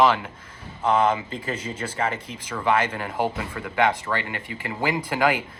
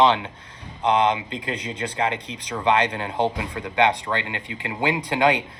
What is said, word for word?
on. Um, because you just got to keep surviving and hoping for the best, right? And if you can win tonight